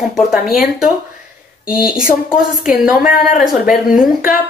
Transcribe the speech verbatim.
comportamiento y, y son cosas que no me van a resolver nunca